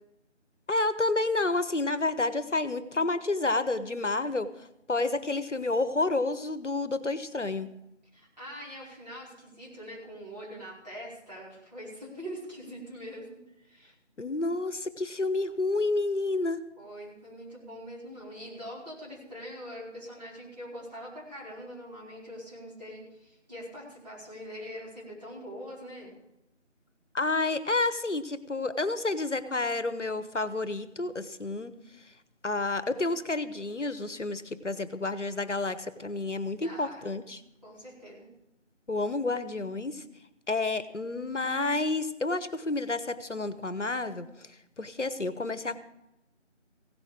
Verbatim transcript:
É, eu também não, assim, na verdade eu saí muito traumatizada de Marvel pós aquele filme horroroso do Doutor Estranho. Ah, e é o final esquisito, né? Com o olho na testa. Foi super esquisito mesmo. Nossa, que filme ruim, menina! Foi, não foi muito bom mesmo, não. E do Doutor Estranho era um personagem que eu gostava pra caramba. Normalmente os filmes dele e as participações dele eram sempre tão boas, né? Ai, é assim, tipo, eu não sei dizer qual era o meu favorito, assim. Ah, eu tenho uns queridinhos, uns filmes que, por exemplo, Guardiões da Galáxia pra mim é muito Ah, importante. com certeza. Eu amo Guardiões. É, mas eu acho que eu fui me decepcionando com a Marvel, porque assim, eu comecei a